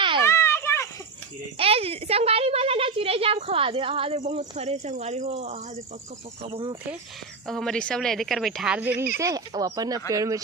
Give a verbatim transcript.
ए संगवारी माला ना चिड़ै जाम खवा दे आहा दे बहुत थरे संगवारी हो आहा दे पक्का पक्का बहुत है और हमारी सब ले देकर बैठा दे रही से वो अपन पेड़ में